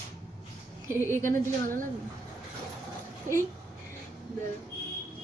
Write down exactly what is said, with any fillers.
এখানে দিলে ভালো লাগবে এই